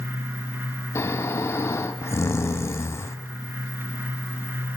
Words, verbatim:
(no speech)